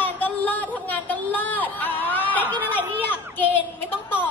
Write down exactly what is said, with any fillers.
ก็เลิศทำงานก็เลิศแต่กินอะไรที่อยากกินไม่ต้องต่อ